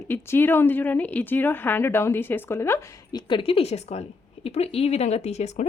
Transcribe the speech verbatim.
ఈ జీరో ఉంది చూడండి, ఈ జీరో హ్యాండ్ డౌన్ తీసేసుకోలేదా, ఇక్కడికి తీసేసుకోవాలి. ఇప్పుడు ఈ విధంగా తీసేసుకుంటే